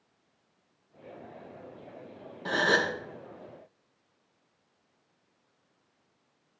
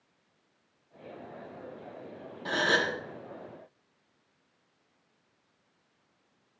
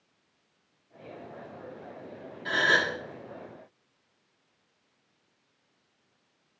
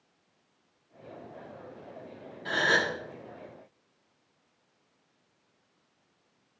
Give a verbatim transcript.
(no speech)